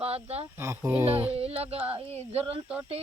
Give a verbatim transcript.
espada. Ilaga idaran toti